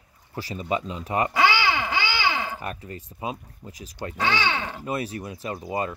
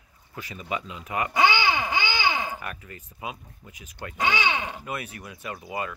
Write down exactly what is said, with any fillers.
pushing the button on top activates the pump, which is quite noisy, noisy when it's out of the water.